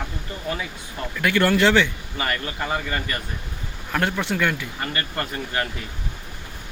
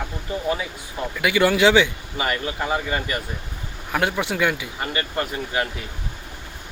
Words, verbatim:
কাপড়টা অনেক সফট। এটা কি রং যাবে? না, এগুলো কালার গ্যারান্টি আছে। Hundred percent guarantee? Hundred percent guarantee.